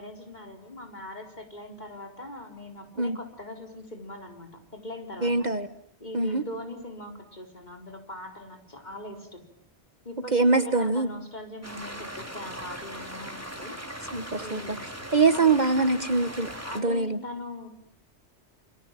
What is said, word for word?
Arranged marriage. మా marriage settle అయిన తర్వాత నేను అప్పుడే హ్మ్. కొత్తగా చూసిన సినిమాలనమాట. సెటిల్ అయిన తర్వాత ఏంటో అవి? ఇది హుహు. 'ధోని' సినిమా ఒకటి చూసాను. అందులో పాటలు నాకు చాలా ఇష్టం. ఓకే. ఇప్పటికి 'ఎంఎస్ కూడా నాకు ఆ ధోని.' నోస్టాల్జియా మూమెంట్ గుర్తొస్తే ఆ పాట వింటూ ఉన్నట్టు. సూపర్. సూపర్. ఏ సాంగ్ అది బాగా నచ్చింది నీకు అది 'ధోనిలో'? తను